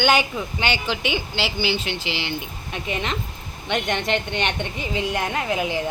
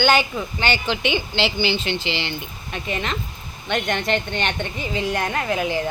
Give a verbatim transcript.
Like like కొట్టి like mention చేయండి, ఓకేనా? మరి జనచైతన్య యాత్రకి వెళ్ళానా వెళ్ళలేదా?